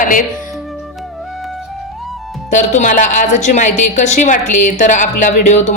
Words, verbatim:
तर तुम्हाला आजची माहिती कशी वाटली तर आपला व्हिडिओ